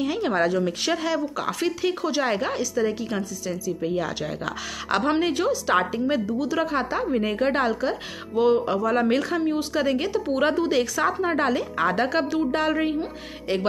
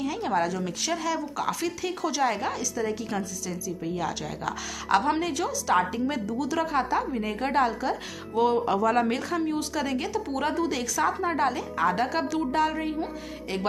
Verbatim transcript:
हैं, हमारा जो मिक्सचर है वो काफ़ी थिक हो जाएगा, इस तरह की कंसिस्टेंसी पे ही आ जाएगा। अब हमने जो स्टार्टिंग में दूध रखा था विनेगर डालकर, वो वाला मिल्क हम यूज़ करेंगे, तो पूरा दूध एक साथ ना डालें, आधा कप दूध डाल रही हूँ। एक